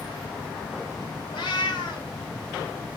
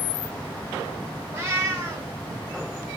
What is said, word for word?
(no speech)